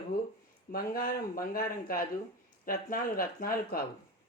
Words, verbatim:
బంగారం బంగారం కాదు, రత్నాలు రత్నాలు కావు.